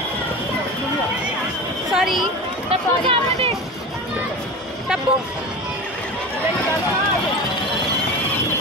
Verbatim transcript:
sorry Tappu Tappu